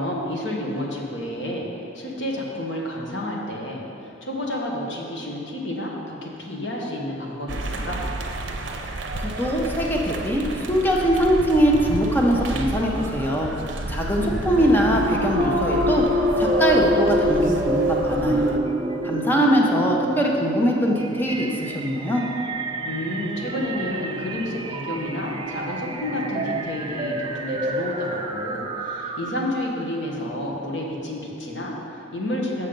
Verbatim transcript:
미술용어지구에 실제 작품을 감상할 때 초보자가 놓치기 쉬운 팁이나 더 깊이 이해할 수 있는 방법이 있을까? 구도, 색의 대비, 숨겨진 상징에 주목하면서 감상해 보세요. 작은 소품이나 배경 요소에도 작가의 의도가 담긴 경우가 많아요. 감상하면서 특별히 궁금했던 디테일이 있으셨나요? 음, 최근에는 그림 속 배경이나 작은 소품 같은 디테일이 더 눈에 들어오더라고. 인상주의 그림에서 물에 비친 빛이나 인물 주변